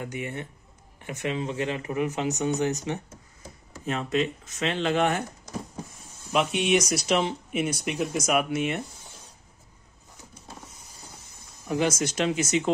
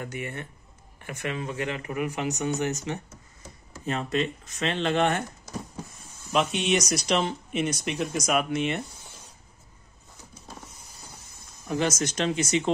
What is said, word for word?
दिए हैं, एफएम वगैरह टोटल फंक्शंस है इसमें। यहाँ पे फैन लगा है, बाकी ये सिस्टम इन स्पीकर के साथ नहीं है। अगर सिस्टम किसी को